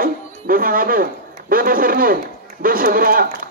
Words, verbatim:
Bintang Abu, Bebe Serni, Desya